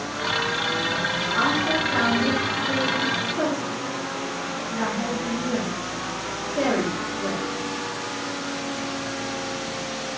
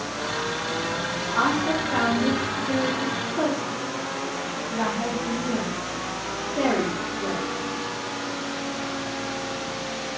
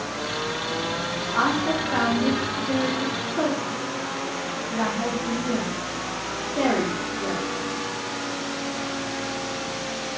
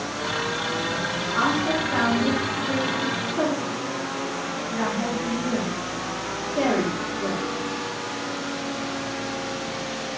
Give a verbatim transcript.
After traveling through first Lahore Union Territory